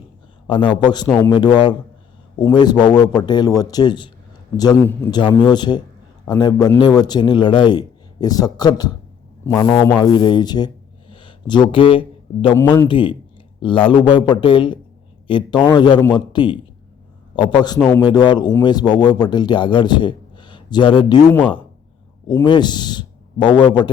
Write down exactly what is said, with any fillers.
અને અપક્ષના ઉમેદવાર ઉમેશ બાબુભાઈ પટેલ વચ્ચે જ જંગ જામ્યો છે અને બંને વચ્ચેની લડાઈ એ સખત માનવામાં આવી રહી છે. જો કે દમણથી લાલુભાઈ પટેલ એ ત્રણ હજાર મતથી અપક્ષના ઉમેદવાર ઉમેશ બાબુભાઈ પટેલથી આગળ છે, જ્યારે દીવમાં ઉમેશ બાબુભાઈ પટેલ